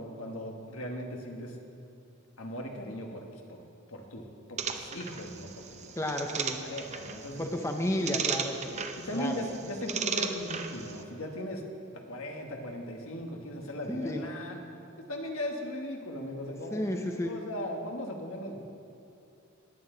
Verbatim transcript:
cuando realmente sientes amor y cariño por, pues, por, por, tu, por tus hijos, ¿no? Por, claro, sí. Entonces, por tu familia, claro. También claro. ya, ya se quiere, si ya tienes cuarenta, cuarenta y cinco, quieres hacer la vida, sí. pues también ya es ridículo, amigos. Sí, sí, sí. O sea, vamos a ponernos